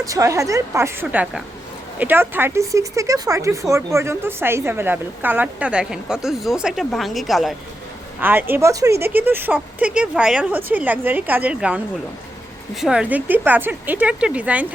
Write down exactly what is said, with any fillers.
ছয় হাজার পাঁচশো টাকা। এটাও থার্টি সিক্স থেকে ফর্টি ফোর পর্যন্ত সাইজ অ্যাভেলেবেল। কালারটা দেখেন কত জোস একটা ভাঙ্গি কালার। আর এবছর ঈদে কিন্তু সব থেকে ভাইরাল হচ্ছে লাক্সারি কাজের গাউনগুলো। সর দেখতেই পাচ্ছেন এটা একটা ডিজাইন